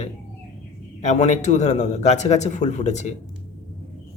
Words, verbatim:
এমন একটি উদাহরণ দাও। গাছে গাছে ফুল ফুটেছে।